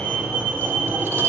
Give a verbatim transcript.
(no speech)